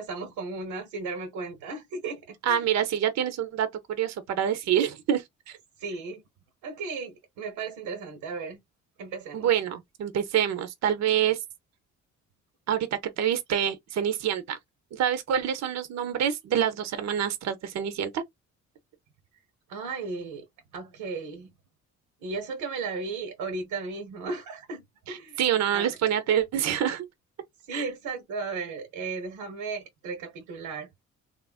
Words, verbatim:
estamos con una sin darme cuenta. Ah, mira, sí, ya tienes un dato curioso para decir. Sí, ok, me parece interesante. A ver, empecemos. Bueno, empecemos. Tal vez ahorita que te viste Cenicienta, ¿sabes cuáles son los nombres de las dos hermanastras de Cenicienta? Ay, ok. Y eso que me la vi ahorita mismo. Sí, uno no les pone atención. Sí, exacto. A ver, eh, déjame recapitular.